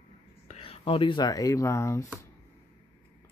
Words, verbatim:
Oh, these are Avon's.